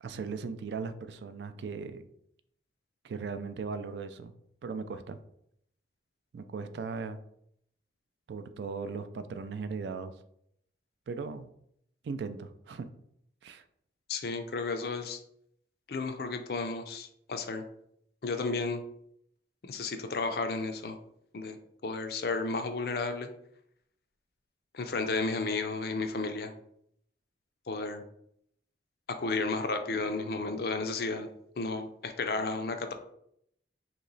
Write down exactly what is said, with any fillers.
hacerle sentir a las personas que, que realmente valoro eso, pero me cuesta, me cuesta por todos los patrones heredados, pero intento. Sí, creo que eso es lo mejor que podemos hacer. Yo también necesito trabajar en eso, de poder ser más vulnerable en frente de mis amigos y mi familia, poder acudir más rápido en mis momentos de necesidad, no esperar a una catástrofe